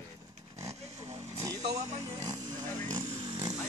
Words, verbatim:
Dito apa ya?